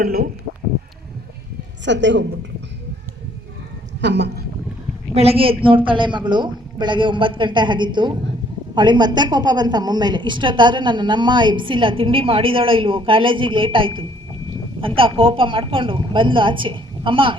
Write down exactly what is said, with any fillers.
ಸದ್ದೆ ಹೋಗ್ಬಿಟ್ಲು ಅಮ್ಮ. ಬೆಳಗ್ಗೆ ಎದ್ದು ನೋಡ್ತಾಳೆ ಮಗಳು, ಬೆಳಗ್ಗೆ ಒಂಬತ್ತು ಗಂಟೆ ಆಗಿತ್ತು. ಅವಳಿಗೆ ಮತ್ತೆ ಕೋಪ ಬಂತು ಅಮ್ಮ ಮೇಲೆ. ಇಷ್ಟೊತ್ತಾದರೂ ನನ್ನ ನಮ್ಮ ಎಬ್ಸಿಲ್ಲ, ತಿಂಡಿ ಮಾಡಿದಳೋ ಇಲ್ವೋ, ಕಾಲೇಜಿಗೆ ಲೇಟ್ ಆಯಿತು ಅಂತ ಕೋಪ ಮಾಡಿಕೊಂಡು ಬಂದ್ಲು ಆಚೆ. ಅಮ್ಮ